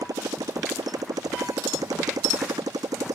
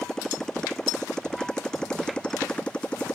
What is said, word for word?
(no speech)